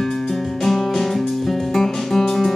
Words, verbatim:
(no speech)